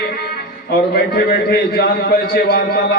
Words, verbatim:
और बैठे बैठे जान परिचय वार्तालाप